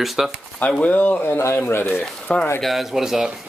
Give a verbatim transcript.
your stuff? I will, and I am ready. Alright guys, what is up?